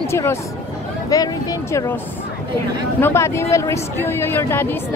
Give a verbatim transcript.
Dangerous. Very dangerous. Nobody will rescue you. Your daddy's